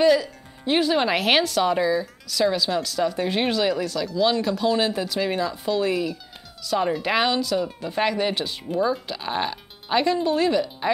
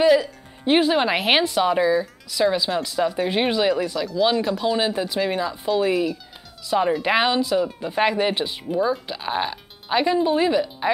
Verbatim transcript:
But usually when I hand solder surface mount stuff, there's usually at least like one component that's maybe not fully soldered down, so the fact that it just worked, I, I couldn't believe it. I